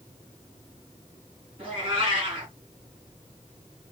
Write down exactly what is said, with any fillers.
(no speech)